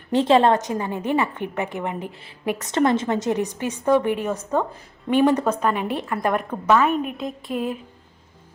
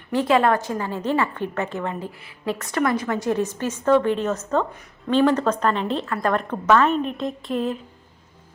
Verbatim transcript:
మీకు ఎలా వచ్చిందనేది నాకు ఫీడ్బ్యాక్ ఇవ్వండి. నెక్స్ట్ మంచి మంచి రెసిపీస్తో వీడియోస్తో మీ ముందుకు వస్తానండి. అంతవరకు బాయ్ అండి, టేక్ కేర్.